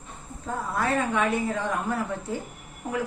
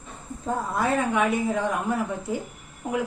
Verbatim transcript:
இப்போ ஆயிரங்காளிங்கிற ஒரு அம்மனை பற்றி உங்களுக்கு